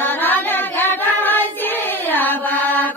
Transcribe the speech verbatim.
Baba